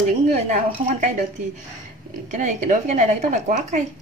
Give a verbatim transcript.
Những người nào không ăn cay được thì cái này đối với cái này là rất là quá cay.